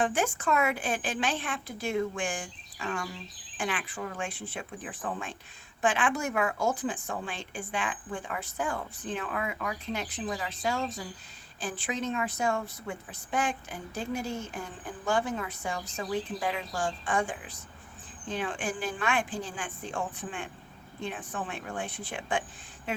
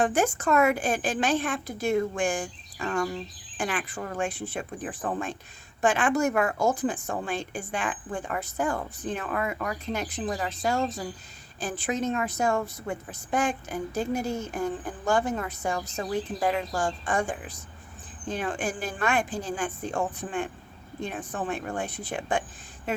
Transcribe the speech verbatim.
This card, it, it may have to do with um, an actual relationship with your soulmate. But I believe our ultimate soulmate is that with ourselves. You know, our, our connection with ourselves and, and treating ourselves with respect and dignity and, and loving ourselves so we can better love others. You know, and in my opinion, that's the ultimate, you know, soulmate relationship. But there's